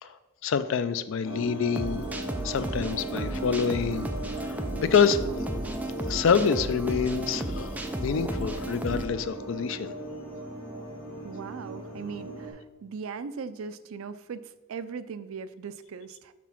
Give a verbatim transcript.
sometimes by leading, sometimes by following, because service remains uh, meaningful regardless of position. Wow. I mean, the answer just, you know, fits everything we have discussed.